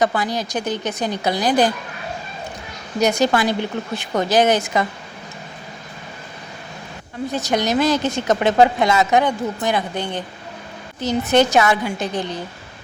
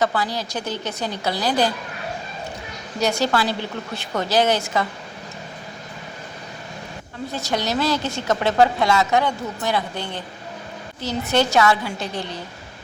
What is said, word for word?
तो पानी अच्छे तरीके से निकलने दें। जैसे पानी बिल्कुल खुश्क हो जाएगा इसका, हम इसे छलने में या किसी कपड़े पर फैलाकर धूप में रख देंगे तीन से चार घंटे के लिए।